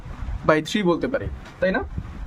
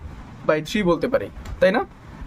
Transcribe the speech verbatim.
By three বলতে পারি, তাই না?